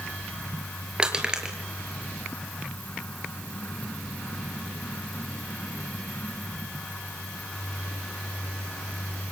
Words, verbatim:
(no speech)